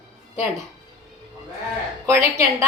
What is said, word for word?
വേണ്ട കുഴക്കണ്ട.